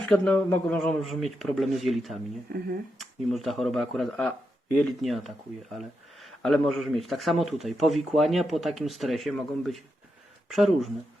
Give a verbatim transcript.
Na przykład no, mogą, mogą mieć problemy z jelitami, nie? Mhm. Mimo że ta choroba akurat a jelit nie atakuje, ale, ale możesz mieć. Tak samo tutaj. Powikłania po takim stresie mogą być przeróżne.